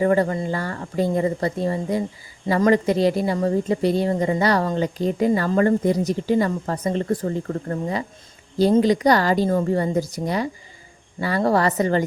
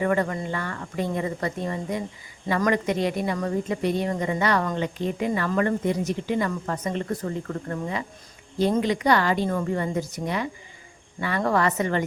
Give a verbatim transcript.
அறுவடை பண்ணலாம் அப்படிங்கிறது பற்றி வந்து நம்மளுக்கு தெரியாட்டி நம்ம வீட்டில் பெரியவங்க இருந்தால் அவங்கள கேட்டு நம்மளும் தெரிஞ்சுக்கிட்டு நம்ம பசங்களுக்கு சொல்லி கொடுக்கணுங்க. எங்களுக்கு ஆடி நோம்பி வந்துருச்சுங்க. நாங்கள் வாசல் வலி